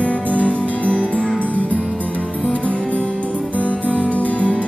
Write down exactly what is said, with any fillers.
(no speech)